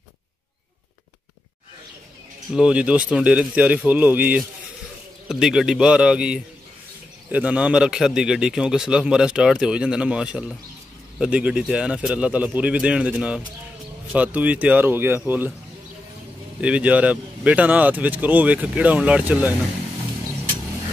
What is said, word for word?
लो जी दोस्तों, डेरे की तैयारी फुल हो गई है। अद्धी गड्डी बाहर आ गई है। इसका नाम मैं रखा अद्धी गड्डी, क्योंकि सलफ मारे स्टार्ट तो हो जाते ना माशाअल्लाह। अद्धी गड्डी तो है ना, फिर अल्लाह ताला पूरी भी देन दे जनाब। फातू भी तैयार हो गया फुल, ये भी जा रहा। बेटा ना हाथ विच करो, वेख केड़ा हुण लड़ चला है ना।